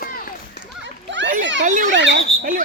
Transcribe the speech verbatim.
தள்ளி தள்ளி விடாத தள்ளி